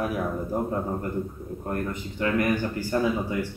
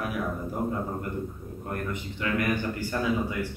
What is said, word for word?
Ale dobra, no według kolejności, które miałem zapisane, no to jest